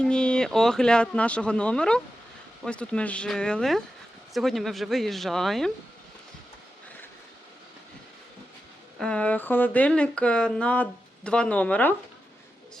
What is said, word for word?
Огляд нашого номеру. Ось тут ми жили. Сьогодні ми вже виїжджаємо. Холодильник на два номера.